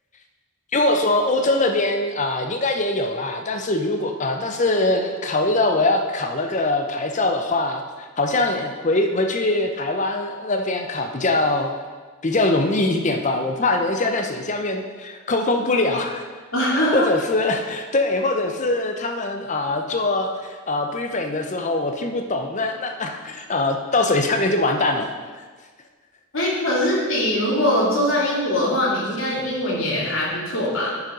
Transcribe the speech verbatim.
如果说欧洲那边啊、呃应该也有啦，但是如果啊、呃但是考虑到我要考那个牌照的话，好像回回去台湾那边考比较比较容易一点吧。我怕等一下在水下面沟通不了，或者是对，或者是他们啊、呃做啊、呃 briefing 的时候我听不懂，那那呃到水下面就完蛋了。哎，可是你如果住在英国的话，你应该英文也还不错吧？